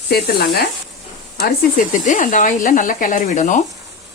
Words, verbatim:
சேர்த்துடலாங்க. அரிசி சேர்த்துட்டு அந்த ஆயிலில் நல்லா கிளறி விடணும்.